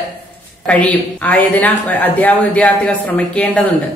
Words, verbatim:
കഴിയും. ആയതിനാൽ അധ്യാപക വിദ്യാർത്ഥികൾ ശ്രമിക്കേണ്ടതുണ്ട്.